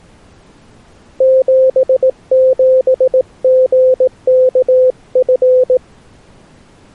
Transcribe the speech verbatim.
(no speech)